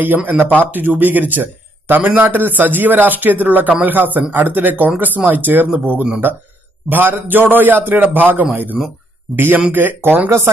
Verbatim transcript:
M എന്ന party രൂപീകരിച്ച് തമിഴ്നാട്ടിൽ സജീവ രാഷ്ട്രീയത്തിലുള്ള കമൽഹാസൻ അടുത്തിടെ കോൺഗ്രസുമായി ചേർന്നു പോകുന്നുണ്ട്. ഭാരത് ജോഡോ യാത്രയുടെ ഭാഗമായിരുന്നു. D M K Congress